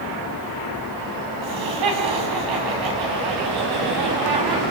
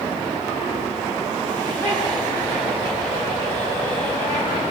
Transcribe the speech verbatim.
(no speech)